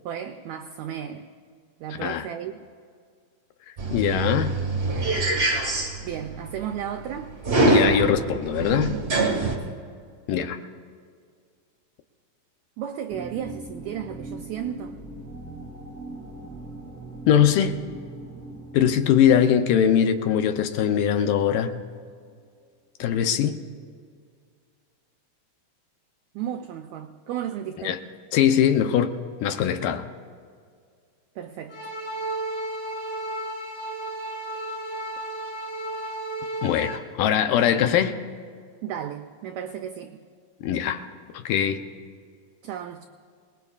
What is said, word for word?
Fue más o menos. La puedes Ah, seguir. ya, Bien, hacemos la otra. ya yo respondo, ¿verdad? Ya. ¿Vos te quedarías si sintieras lo que yo siento? No lo sé, pero si tuviera alguien que me mire como yo te estoy mirando ahora, tal vez sí. Mucho mejor. ¿Cómo lo Ya. sentiste? Sí, sí, mejor, más conectado. Perfecto. Bueno, ahora, ¿hora del café? Dale, me parece que sí. Ya, ok. Chao, Nacho.